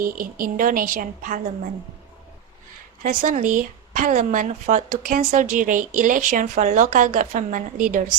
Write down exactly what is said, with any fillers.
in Indonesian Parliament. Recently, Parliament voted to cancel direct election for local government leaders.